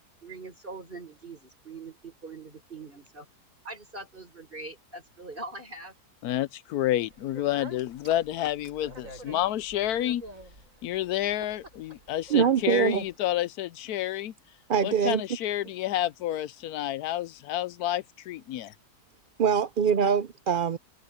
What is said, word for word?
bringing souls into Jesus, bringing the people into the kingdom. So I just thought those were great. That's really all I have. That's great. We're glad to glad to have you with us. Mama Sherry, you're there. I said I'm Carrie. Here. You thought I said Sherry. I what did. kind of share do you have for us tonight? How's how's life treating you? Well, you know, um,